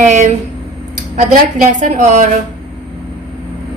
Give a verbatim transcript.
अदरक, लहसुन और